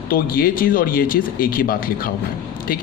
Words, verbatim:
तो ये चीज़ और ये चीज़ एक ही बात लिखा हुआ है, ठीक